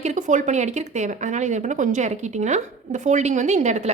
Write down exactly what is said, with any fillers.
அடிக்கிறதுக்கு ஃபோல்ட் பண்ணி அடிக்கிறதுக்கு தேவை. அதனால் இதை பண்ண கொஞ்சம் இறக்கிட்டிங்கன்னா இந்த ஃபோல்டிங் வந்து இந்த இடத்துல